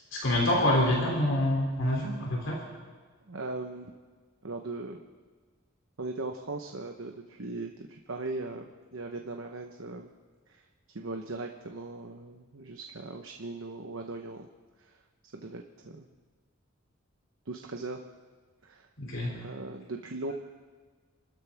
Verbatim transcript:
C'est combien de temps pour aller au Vietnam en, en avion, à peu près? Euh, alors, de, on était en France euh, de- depuis, depuis Paris. Euh, il y a Vietnam Airlines euh, qui vole directement euh, jusqu'à Ho Chi Minh ou, ou Hanoï. En- ça devait être euh, douze treize heures. Ok. Euh, depuis Londres.